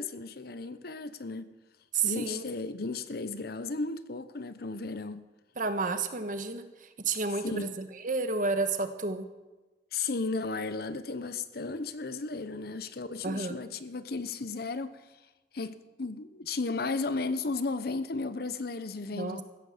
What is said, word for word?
assim, não chega nem perto, né? Sim. vinte e três graus é muito pouco, né, para um verão. Para máximo, imagina. E tinha muito Sim. brasileiro ou era só tu? Sim, não, a Irlanda tem bastante brasileiro, né? Acho que a última uhum. estimativa que eles fizeram é que tinha mais ou menos uns noventa mil brasileiros vivendo. Nossa.